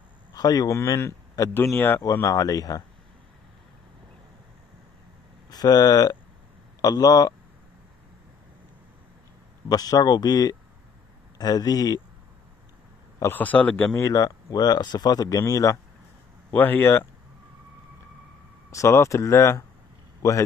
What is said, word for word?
خير من الدنيا وما عليها. فالله بشروا بهذه الخصال الجميلة والصفات الجميلة، وهي صلاة الله